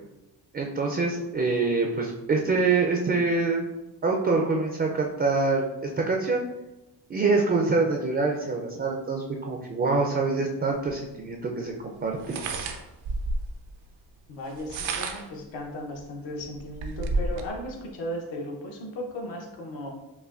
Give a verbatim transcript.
Entonces, eh, pues este, este autor comienza a cantar esta canción y ellos comenzaron a llorar y se abrazaron. Todos fue como que, wow, ¿sabes? Es tanto el sentimiento que se comparte. Vaya, sí, bueno, pues cantan bastante de sentimiento, pero algo he escuchado de este grupo, es un poco más como